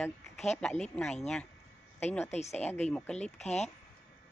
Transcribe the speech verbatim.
khép lại clip này nha. Tí nữa Ti sẽ ghi một cái clip khác